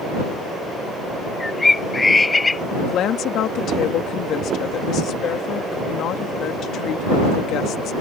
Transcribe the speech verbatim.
A glance about the table convinced her that Missus Fairfax could not have meant to treat her little guests